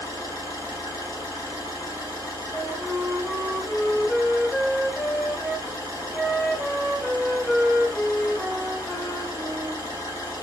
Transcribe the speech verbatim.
(no speech)